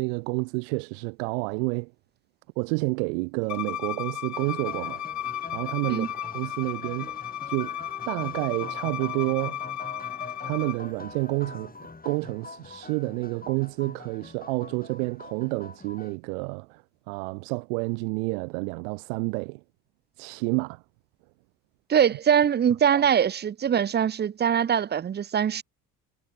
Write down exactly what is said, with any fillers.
这个工资确实是高啊，因为我之前给一个美国公司工作过嘛，然后他们美国公司那边就大概差不多，他们的软件工程工程师的那个工资可以是澳洲这边同等级那个啊、呃、software engineer 的两到三倍，起码。对，加加拿大也是，基本上是加拿大的百分之三十。